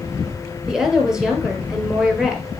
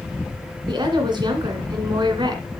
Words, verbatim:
The other was younger and more erect,